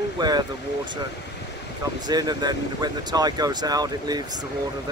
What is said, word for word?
where the water comes in, and then when the tide goes out it leaves the water there.